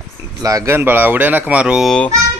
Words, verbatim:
लागन बाळा, उड्या नका मारू.